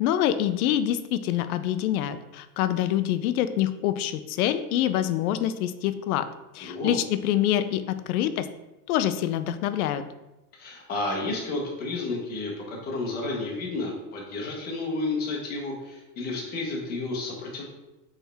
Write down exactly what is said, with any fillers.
Новые идеи действительно объединяют, когда люди видят в них общую цель и возможность вести вклад. Личный пример и открытость тоже сильно вдохновляют. А есть ли вот признаки, по которым заранее видно, поддержат ли новую инициативу или встретят ее с сопротивлением?